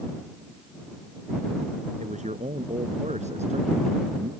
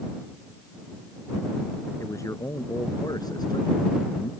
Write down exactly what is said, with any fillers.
It was your own old horse, sister.